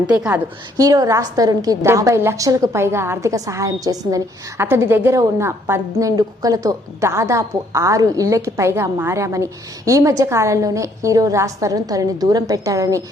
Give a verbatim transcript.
అంతేకాదు హీరో రాజ్ తరుణ్ కి డెబ్బై లక్షలకు పైగా ఆర్థిక సహాయం చేసిందని, అతడి దగ్గర ఉన్న పన్నెండు కుక్కలతో దాదాపు ఆరు ఇళ్లకి పైగా మారామని, ఈ మధ్య కాలంలోనే హీరో రాజ్ తరుణ్ తనని దూరం పెట్టాడని